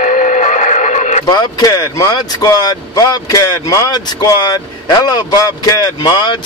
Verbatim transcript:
Bobcat Mod Squad, Bobcat Mod Squad, hello Bobcat Mod